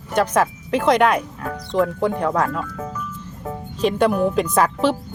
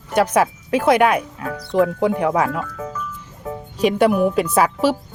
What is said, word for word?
จับสัตว์ไม่ค่อยได้อ่ะส่วนคนแถวบ้านเนาะเห็นแต่หมูเป็นสัตว์ปุ๊บ